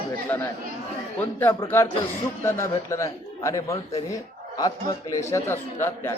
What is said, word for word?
भेटला नाही, कोणत्या प्रकारचं सुख त्यांना भेटलं नाही आणि म्हणून त्यांनी आत्मक्लेशाचा सुद्धा त्याग